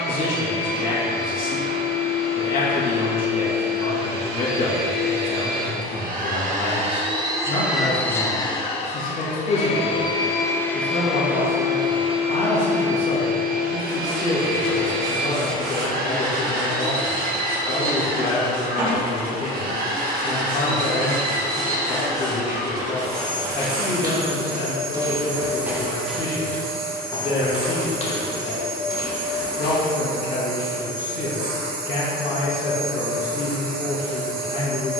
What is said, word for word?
Position is connected to C. But after the orange get red dot, it's not right for some. It's not one else. I don't think it's sorry. It's still. Can't fly, set it, or receive forces, and